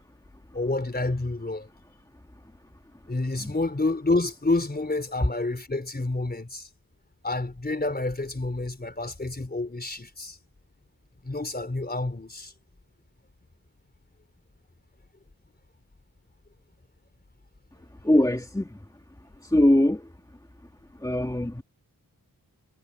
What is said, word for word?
or what did I do wrong. It- It's more tho- those those moments are my reflective moments, and during that my reflective moments, my perspective always shifts, looks at new angles. Oh, I see. So, um,